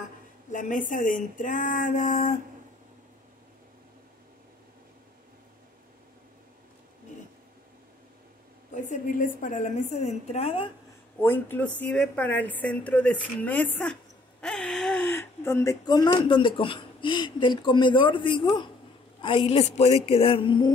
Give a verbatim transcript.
la mesa de entrada. Miren, puede servirles para la mesa de entrada o inclusive para el centro de su mesa, donde coman, donde coman, del comedor digo, ahí les puede quedar muy